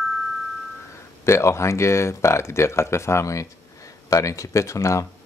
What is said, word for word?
به آهنگ بعدی دقت بفرمایید. برای اینکه بتونم